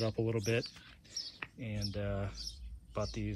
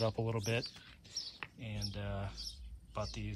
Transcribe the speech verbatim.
up a little bit, and uh, bought these